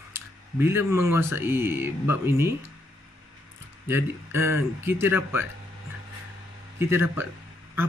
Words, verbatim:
Bila menguasai bab ini, jadi uh, kita dapat kita dapat